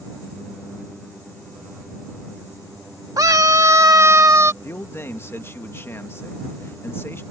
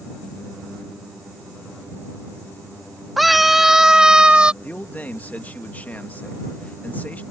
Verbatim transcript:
The old dame said she would sham safe, and say